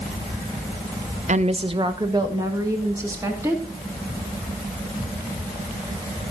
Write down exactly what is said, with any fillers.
And Missus Rockerbilt never even suspected?